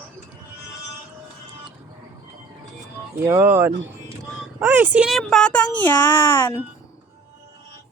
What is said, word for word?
Yun. Ay, sino yung batang yan?